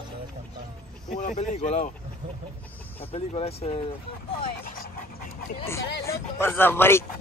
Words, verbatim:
Como la película, oh. La película ese... Pasa, Mari.